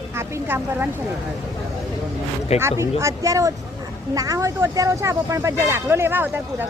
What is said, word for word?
આપીને કામ કરવાનું છે ને. આપી અત્યારે ના હોય તો અત્યારે ઓછા આપો, પણ પછી દાખલો લેવા આવતા પૂરા